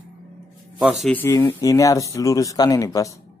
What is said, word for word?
Posisi ini harus diluruskan ini, Bos.